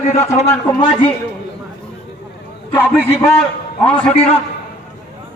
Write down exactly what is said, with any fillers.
दस रन को माझी चौबीस बॉल अड़सठ रन।